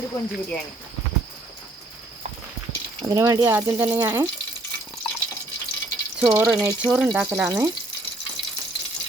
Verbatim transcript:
ഇത് കൊഞ്ച് ബിരിയാണി. അതിനു വേണ്ടി ആദ്യം തന്നെ ഞാൻ ചോറ് നെയ്ച്ചോറ് ഉണ്ടാക്കലാണ്.